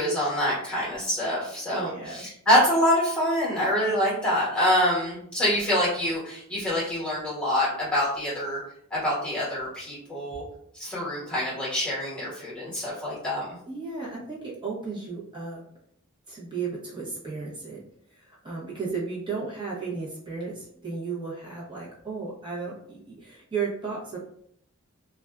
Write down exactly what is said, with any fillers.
on that kind of stuff. So Yeah. that's a lot of fun. I really like that. Um, so you feel like you you feel like you learned a lot about the other about the other people through kind of like sharing their food and stuff like that. Yeah, I think it opens you up to be able to experience it. Um, because if you don't have any experience, then you will have like, oh, I don't. y- y- Your thoughts